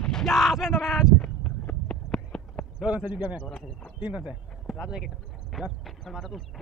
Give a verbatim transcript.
Yes, win the match. Though run से जीत गया मैं, तीन run से। रात में एक एक। यार, कल मारा तू।